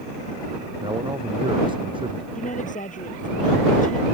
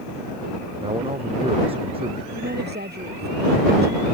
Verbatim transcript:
No one else knew this. You're not exaggerating.